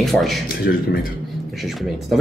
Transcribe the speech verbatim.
bem forte. Cheio de pimenta. Cheio de pimenta.